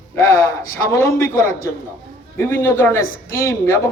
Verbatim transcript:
স্বাবলম্বী করার জন্য বিভিন্ন ধরনের স্কিম এবং